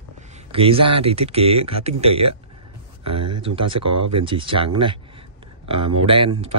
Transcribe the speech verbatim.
Ghế da thì thiết kế khá tinh tế á. À, chúng ta sẽ có viền chỉ trắng này, à, màu đen.